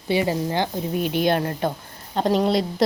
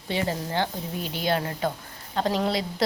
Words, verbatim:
ഇടുന്ന ഒരു വീഡിയോ ആണ് കേട്ടോ. അപ്പോൾ നിങ്ങൾ ഇത്